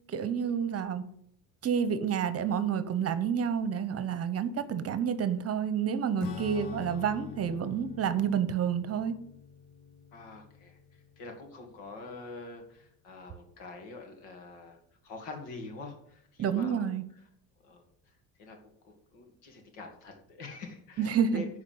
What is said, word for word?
Kiểu như là, chia việc nhà để mọi người cùng làm với nhau để, gọi là, gắn kết tình cảm gia đình thôi, nếu mà người kia, gọi là, vắng thì vẫn làm như bình thường thôi. À, ô kê. Thế là cũng không có, ơ, ờ, một cái, gọi là, khó khăn gì, đúng không? Khi Đúng mà rồi. ờ, thế là cũng cũng cũng chia sẻ tình cảm thật đấy. Thế